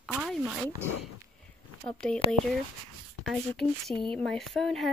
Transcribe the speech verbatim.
I might update later. As you can see, my phone has